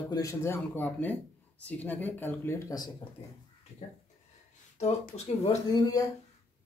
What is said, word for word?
Calculation है उनको आपने सीखना कि कैलकुलेट कैसे करते हैं। ठीक है, तो उसकी वर्थ दी हुई है,